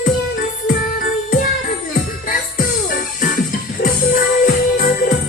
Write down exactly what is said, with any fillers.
(no speech)